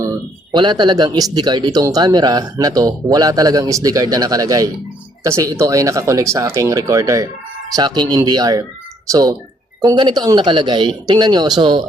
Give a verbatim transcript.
wala talagang S D card itong camera na to, wala talagang S D card na nakalagay. Kasi ito ay nakakonect sa aking recorder, sa aking N V R. So, kung ganito ang nakalagay, tingnan nyo, so